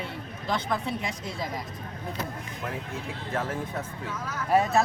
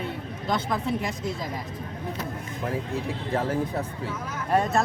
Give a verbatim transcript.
দশ percent gas এই জায়গায় আসছে, মানে এটা কি জ্বালানি সাশ্রয়ী?